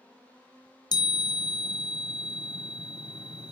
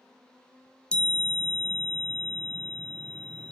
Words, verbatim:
(no speech)